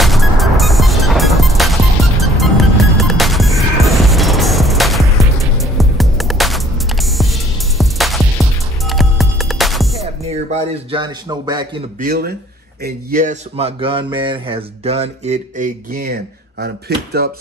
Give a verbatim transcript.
Everybody, it's Johnny Snow back in the building, and yes, my gunman has done it again. I done picked up